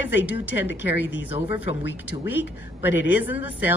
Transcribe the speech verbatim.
They do tend to carry these over from week to week, but it is in the sale.